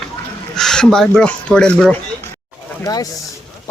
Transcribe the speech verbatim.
Bye bro, total bro. Guys,